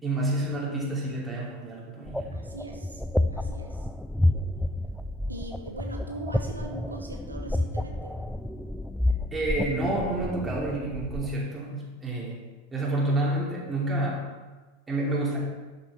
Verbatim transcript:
Y más si es un artista así de talla mundial como ella. Así es, así es. Y bueno, ¿tú has ido a algún concierto recientemente? Eh, no, no me ha tocado ir a ningún concierto. Eh, desafortunadamente, nunca. eh, me, me gustaría.